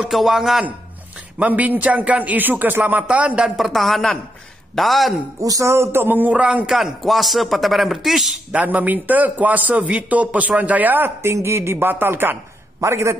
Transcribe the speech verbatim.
keuangan, membincangkan isu keselamatan dan pertahanan, dan usaha untuk mengurangkan kuasa Pentadbiran British dan meminta kuasa veto Pesuruhanjaya tinggi dibatalkan. Mari kita